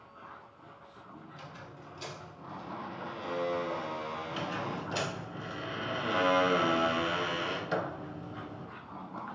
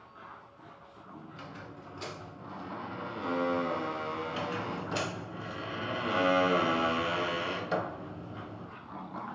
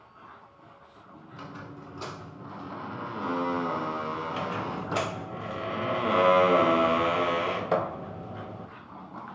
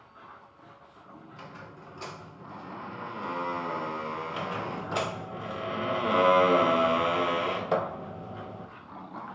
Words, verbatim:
(no speech)